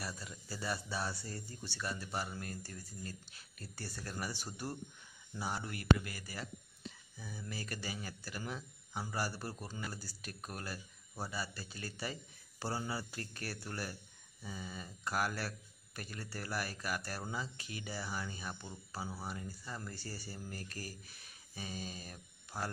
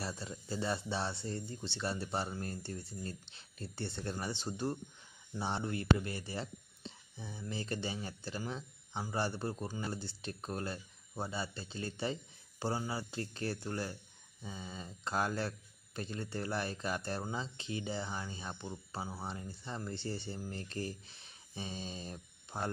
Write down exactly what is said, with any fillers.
හතර දෙදාස් දාසය දී කුසිකාන්ත පාර්ලිමේන්තුව විසින් නිර්දේශ කරන ලද සුදු නාඩු වී ප්‍රභේදයක්. මේක දැන් ඇත්තටම අනුරාධපුර කුරුණෑගල දිස්ත්‍රික්කවල වඩාත් ප්‍රචලිතයි. පොළොන්නරු ත්‍රිකයේ තුල කාලයක් ප්‍රචලිත වෙලා ඒක අතහැරුණා. කීඩ හානි හා පුරුප්පණු හානි නිසා විශේෂයෙන් මේකේ